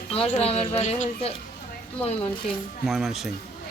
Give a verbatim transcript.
আমার গ্রামের বাড়ি হয়েছে ময়মনসিংহ। ময়মনসিংহ।